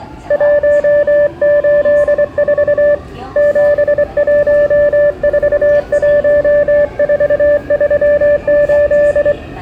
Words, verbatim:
(no speech)